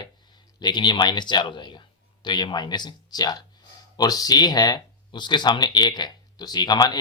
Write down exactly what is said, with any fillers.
लेकिन ये माइनस चार हो जाएगा, तो ये माइनस चार। और सी है उसके सामने एक है तो सी का मान